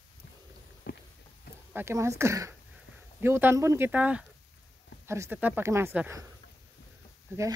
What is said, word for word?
pakai masker. Di hutan pun kita harus tetap pakai masker. Oke. Okay?